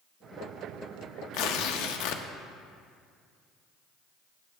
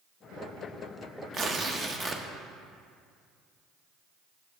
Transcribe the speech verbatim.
(no speech)